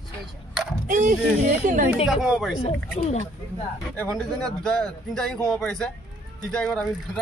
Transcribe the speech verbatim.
এই তিনটা কমাব পাৰিছে এই ভণ্টিজনীয়ে দুটা তিনটা ইং কমাব পাৰিছে তিনটা ইঙত আমি